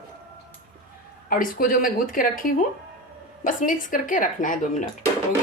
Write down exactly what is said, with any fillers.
और इसको जो मैं गूंथ के रखी हूँ बस मिक्स करके रखना है दो मिनट।